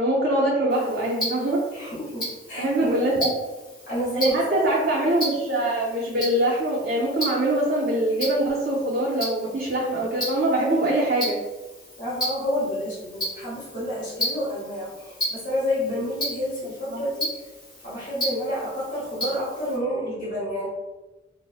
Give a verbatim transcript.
ممكن اقعد اكل لوحده عادي. بحب الجلاش. انا زي حتى ساعات بعمله مش مش باللحمه، يعني ممكن اعمله مثلا بالجبن بس والخضار لو مفيش لحمه او كده، فانا بحبه باي حاجه. اه هو الجلاش بحبه في كل اشكاله وانواعه، بس انا زيك بميل للهيلثي الفتره دي، فبحب ان انا اكتر خضار اكتر من الجبن يعني.